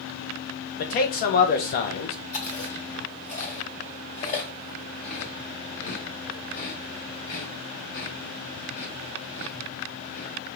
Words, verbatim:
But take some other signs.